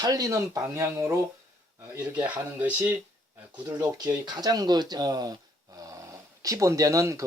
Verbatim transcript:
살리는 방향으로 어, 이렇게 하는 것이 구들독기의 가장 그 어, 어, 기본되는 그